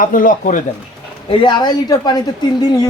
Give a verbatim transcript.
আপনি লক করে দেন। এই যে আড়াই লিটার পানিতে তিন দিন